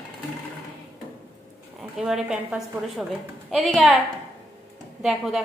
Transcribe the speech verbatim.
একেবারে প্যাম্পাস পরে শোবে। এদিকে আয়, দেখো দেখো